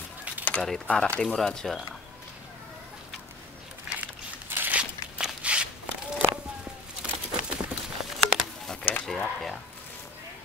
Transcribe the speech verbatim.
dari arah timur aja. Oke, siap ya.